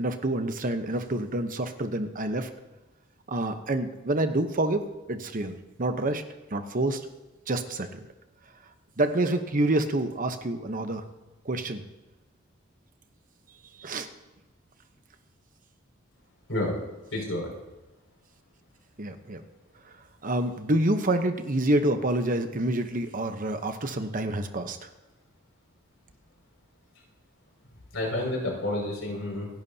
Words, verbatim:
enough to understand, enough to return softer than I left. Uh, and when I do forgive, it's real, not rushed, not forced, just settled. That makes me curious to ask you another question. Yeah, please go ahead. Yeah, yeah. Um, do you find it easier to apologize immediately or uh, after some time has passed? I find that apologizing